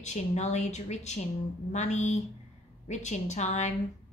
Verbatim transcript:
rich in knowledge, rich in money, rich in time,